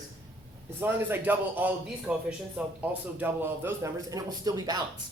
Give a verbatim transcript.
As long as I double all of these coefficients, I'll also double all of those numbers, and it will still be balanced.